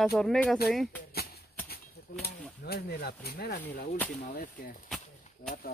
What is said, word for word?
las hormigas ahí. No es ni la primera ni la última vez que va a trabajar.